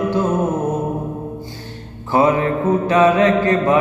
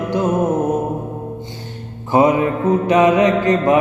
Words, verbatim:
খড়কুটার একেবারে